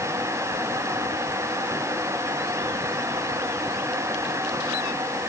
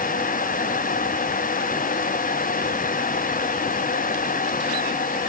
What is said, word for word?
(no speech)